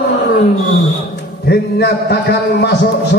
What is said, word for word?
dinyatakan masuk